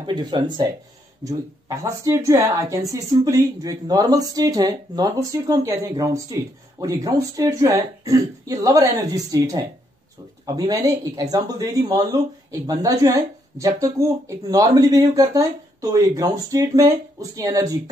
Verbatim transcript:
पे डिफरेंस है। जो पहला स्टेट जो है आई कैन से सिंपली जो एक नॉर्मल स्टेट है, नॉर्मल स्टेट को हम कहते हैं ग्राउंड स्टेट, और ये ग्राउंड स्टेट जो है ये लोअर एनर्जी स्टेट है। so, अभी मैंने एक एग्जांपल दे दी, मान लो एक बंदा जो है जब तक वो एक नॉर्मली बिहेव करता है तो वो एक ग्राउंड स्टेट में उसकी एनर्जी